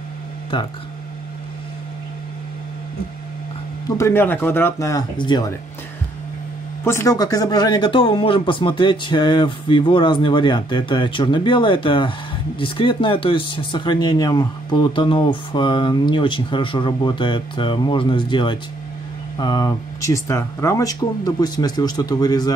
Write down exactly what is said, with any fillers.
Так. Ну, примерно квадратное сделали. После того, как изображение готово, мы можем посмотреть в его разные варианты. Это черно-белое, это дискретное, то есть с сохранением полутонов не очень хорошо работает. Можно сделать чисто рамочку, допустим, если вы что-то вырезаете.